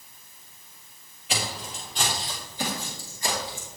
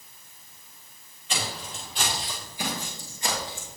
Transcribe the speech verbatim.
(no speech)